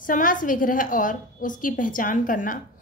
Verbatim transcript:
समास विग्रह और उसकी पहचान करना।